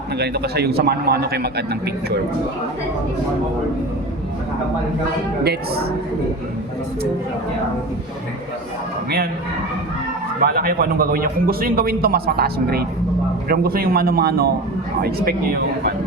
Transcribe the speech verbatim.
na ganito kasi yung sa mano-mano kayo mag-add ng picture. Dates. Ngayon, bahala kayo kung anong gagawin nyo. Kung gusto nyo gawin to, mas mataas yung grade. Pero kung gusto nyo mano-mano, expect nyo yung